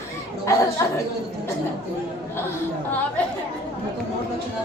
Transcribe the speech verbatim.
ನೋಡೋದು